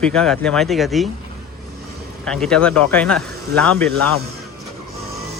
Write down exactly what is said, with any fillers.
पिका घातली माहिती का ती, कारण की त्याचा डोका आहे ना लांब आहे लांब.